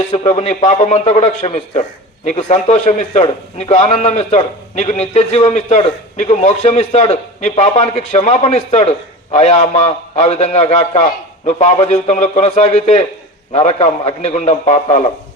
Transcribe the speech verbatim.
యేసు ప్రభు నీ పాపమంతా కూడా క్షమిస్తాడు, నీకు సంతోషం ఇస్తాడు, నీకు ఆనందం ఇస్తాడు, నీకు నిత్య జీవం ఇస్తాడు, నీకు మోక్షం ఇస్తాడు, నీ పాపానికి క్షమాపణ ఇస్తాడు. ఆయా అమ్మ ఆ విధంగా గాక నువ్వు పాప జీవితంలో కొనసాగితే నరకం, అగ్నిగుండం, పాతాళం